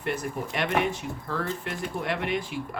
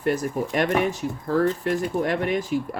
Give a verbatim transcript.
physical evidence. You heard physical evidence. You